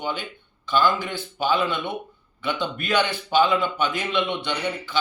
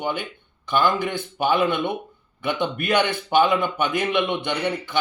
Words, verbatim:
కాంగ్రెస్ పాలనలో గత బీఆర్ఎస్ పాలన పదేళ్లలో జరగని